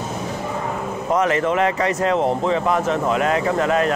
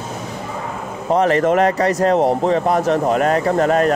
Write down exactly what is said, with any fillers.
好啊，嚟到咧雞車王杯嘅頒獎台咧，今日咧有